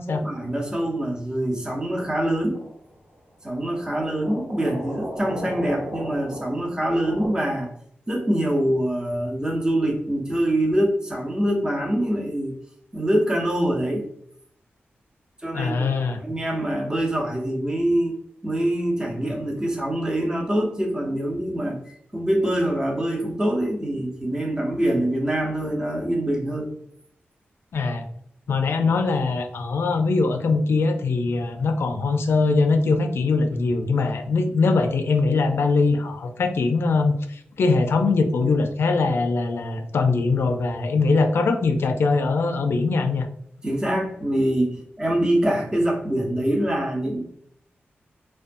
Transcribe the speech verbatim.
Dạ. Phải nó sâu mà rồi sóng nó khá lớn, sóng nó khá lớn, biển thì rất trong xanh đẹp nhưng mà sóng nó khá lớn và rất nhiều uh, dân du lịch chơi lướt sóng, lướt ván như lại lướt cano ở đấy, cho nên à. anh em mà bơi giỏi thì mới mới trải nghiệm được cái sóng đấy nó tốt, chứ còn nếu như mà không biết bơi hoặc là bơi không tốt ấy, thì chỉ nên tắm biển ở Việt Nam thôi, nó yên bình hơn. À, mà nãy anh nói là ở ví dụ ở Campuchia thì nó còn hoang sơ do nó chưa phát triển du lịch nhiều, nhưng mà nếu vậy thì em nghĩ là Bali họ phát triển uh, cái hệ thống dịch vụ du lịch khá là là là toàn diện rồi, và em nghĩ là có rất nhiều trò chơi ở ở biển nha anh nha. Chính xác, vì em đi cả cái dọc biển đấy là những